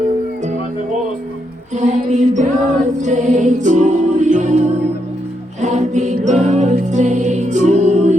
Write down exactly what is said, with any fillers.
Happy birthday to you. Happy birthday to you.